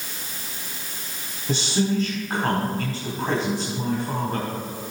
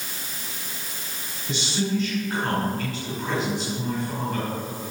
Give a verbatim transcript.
As soon as you come into the presence of my Father,